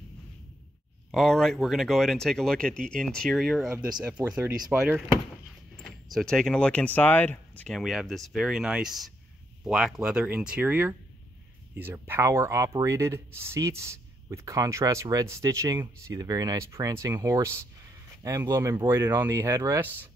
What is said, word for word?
All right, we're gonna go ahead and take a look at the interior of this F four thirty Spyder. So taking a look inside, once again, we have this very nice black leather interior. These are power operated seats with contrast red stitching. You see the very nice prancing horse emblem embroidered on the headrest.